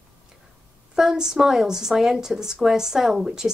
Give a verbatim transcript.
Fern smiles as I enter the square cell which is